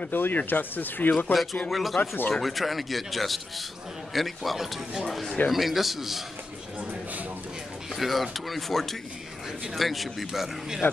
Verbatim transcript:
Accountability or justice for you look like? That's what we're looking Rochester. for. We're trying to get justice and equality. Yeah. I mean, this is uh, twenty fourteen. Things should be better.